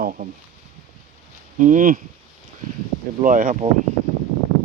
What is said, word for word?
เอาครับอืมเรียบร้อยครับผม